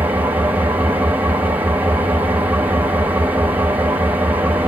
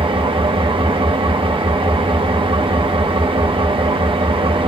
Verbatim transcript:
(no speech)